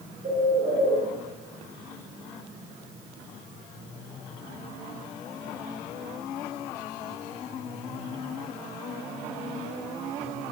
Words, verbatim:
(no speech)